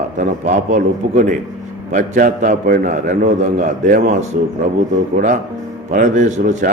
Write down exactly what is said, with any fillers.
తన పాపాలు ఒప్పుకొని పశ్చాత్తాపడిన రెండవ దొంగ దేమాసు ప్రభుతో కూడా పరదేశులు